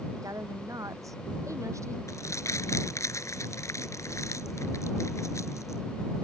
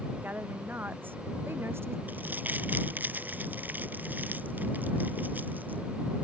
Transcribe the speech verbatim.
Gathered in knots, they nursed each